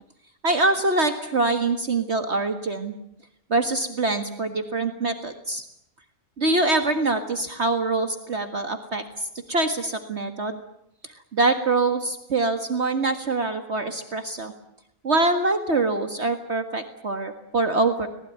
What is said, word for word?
I also like trying single origin versus blends for different methods. Do you ever notice how roast level affects the choices of method? Dark roast feels more natural for espresso, while lighter roasts are perfect for pour over.